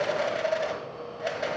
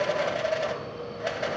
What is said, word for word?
(no speech)